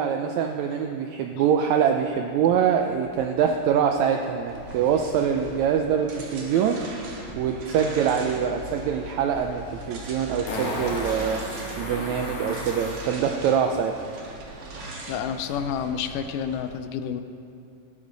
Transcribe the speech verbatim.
على مثلا برنامج بيحبوه، حلقه بيحبوها، كان ده اختراع ساعتها انك توصل الجهاز ده بالتلفزيون وتسجل عليه بقى، تسجل الحلقه من التلفزيون او تسجل البرنامج او كده، كان ده اختراع ساعتها. لا انا بصراحه مش فاكر انا تسجيلي